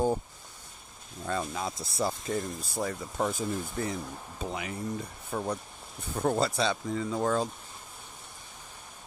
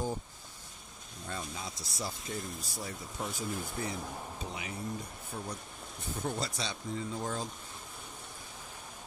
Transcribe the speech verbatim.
well, not to suffocate and enslave the person who's being blamed for what for what's happening in the world.